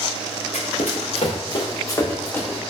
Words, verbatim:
(no speech)